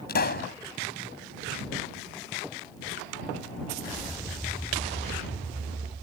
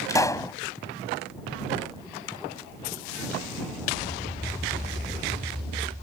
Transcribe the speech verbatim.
(no speech)